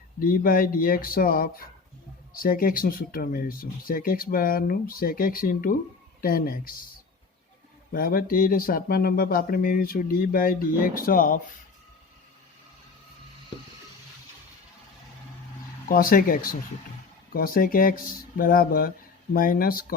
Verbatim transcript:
D by dx of sec એક્સનું સૂત્ર મેળવીશું. Sec x બરાબરનું sec x into ten x બરાબર. તે રીતે સાતમા નંબર પર આપણે મેળવીશું D by dx of cosec એક્સનું સૂત્ર. કોસેક એક્સ બરાબર માઇનસ